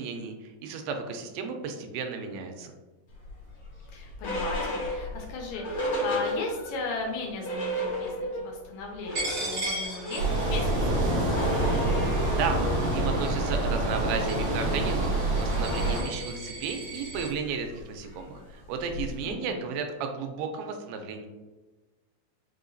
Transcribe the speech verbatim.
изменений, и состав экосистемы постепенно меняется. Поняла тебя. А скажи, а есть э, менее заметные признаки восстановления, которые можно заметить вместе? Да, к ним относятся разнообразие микроорганизмов, восстановление пищевых цепей и появление редких насекомых. Вот эти изменения говорят о глубоком восстановлении.